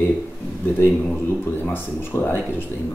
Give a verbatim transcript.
e detengono lo sviluppo delle masse muscolari che sostengono